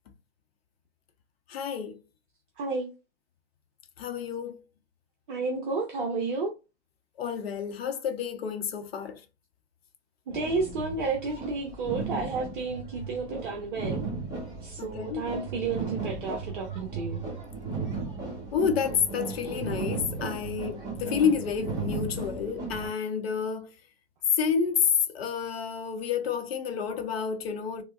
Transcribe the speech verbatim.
Hi, Hi, how are you? I am good. How are you? All well. How's the day going so far? Day is going relatively good. I have been keeping a bit unwell, so I am Okay. feeling a little better after talking to you. Oh, that's that's really nice. I the feeling is very mutual, and uh, since uh, we are talking a lot about you know